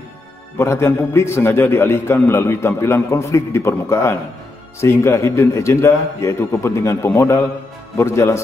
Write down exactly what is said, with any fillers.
Perhatian publik sengaja dialihkan melalui tampilan konflik di permukaan, sehingga hidden agenda, yaitu kepentingan pemodal, berjalan